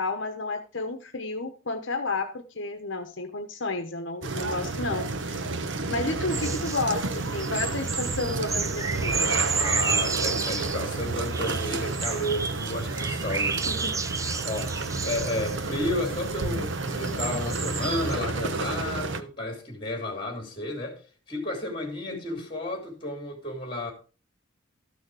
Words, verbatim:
mas não é tão frio quanto é lá, porque, não, sem condições, eu não, não gosto, não. Mas e tu, o que, que tu gosta? Assim? Qual é a tua estação do ano preferida? A estação do ano preferida é calor, eu gosto de sol. Ó, é, é, frio é só se eu ficar uma semana lá gravado, parece que neva lá, não sei, né? Fico a semaninha, tiro foto, tomo, tomo lá